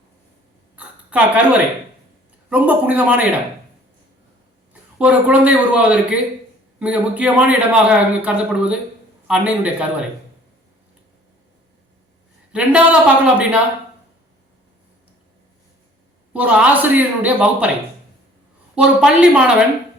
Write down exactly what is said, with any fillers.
கருவறை ரொம்ப புனிதமான இடம். ஒரு குழந்தை உருவாவதற்கு மிக முக்கியமான இடமாக அங்கு கருதப்படுவது அன்னையினுடைய கருவறை. இரண்டாவதா பார்க்கலாம் அப்படின்னா ஒரு ஆசிரியனுடைய வகுப்பறை. ஒரு பள்ளி மாணவன்